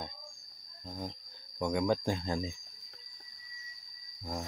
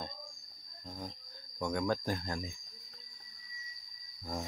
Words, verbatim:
còn cái mất này này. À.